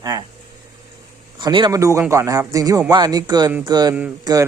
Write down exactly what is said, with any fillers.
อ่าคราวนี้เรามาดูกันก่อนนะครับสิ่งที่ผมว่าอันนี้เกินเกินเกิน